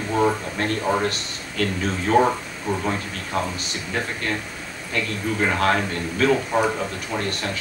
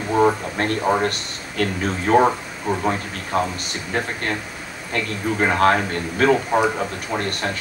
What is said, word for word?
work at many artists in New York who are going to become significant. Peggy Guggenheim in the middle part of the twentieth century.